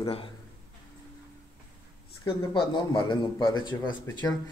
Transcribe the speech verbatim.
Scăt de pat normal, nu pare ceva special.